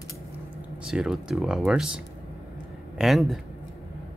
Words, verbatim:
zero two hours. And